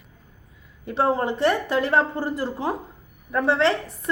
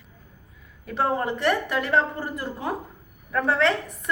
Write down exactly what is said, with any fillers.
இப்போ உங்களுக்கு தெளிவாக புரிஞ்சிருக்கும். ரொம்பவே